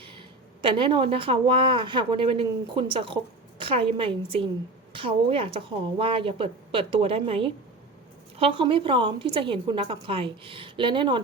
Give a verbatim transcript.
แต่แน่นอนนะคะว่าหากวันใดวันหนึ่งคุณจะคบใครใหม่จริงๆเขาอยากจะขอว่าอย่าเปิดเปิดตัวได้ไหมเพราะเขาไม่พร้อมที่จะเห็นคุณรักกับใครและแน่นอน